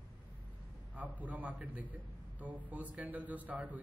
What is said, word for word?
आप पूरा मार्केट देखें तो फर्स्ट कैंडल जो स्टार्ट हुई